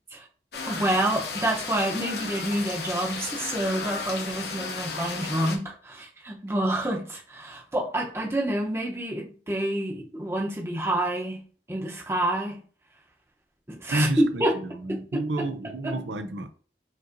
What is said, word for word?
Well, that's why maybe they're doing their jobs, so that's why they was letting us buying drunk. But but I, I don't know, maybe they want to be high in the sky. This question, who will who will fly drunk?